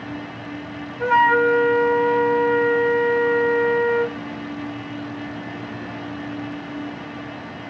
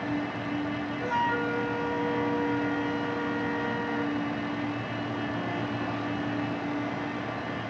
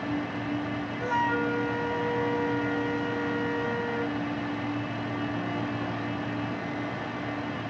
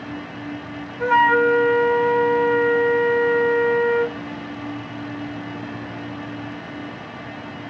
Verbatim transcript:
(no speech)